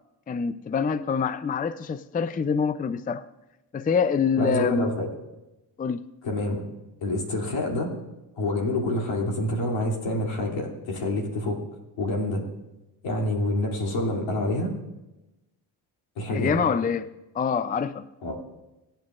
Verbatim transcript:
كانت بنهج فما ما عرفتش استرخي زي ما هم كانوا بيسترخوا. بس هي ال عايز اقول لك على حاجه قول كمان. الاسترخاء ده هو جميل وكل حاجه، بس انت فعلا عايز تعمل حاجه تخليك تفك وجامده، يعني والنبي صلى الله عليه وسلم قال عليها الحجامه. حجامه ولا ايه؟ اه عارفها. اه